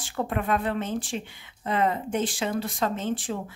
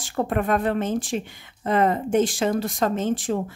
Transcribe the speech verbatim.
provavelmente uh, deixando somente o,